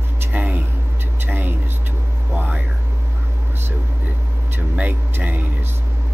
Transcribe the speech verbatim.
attain. To attain is to acquire. So to make attain is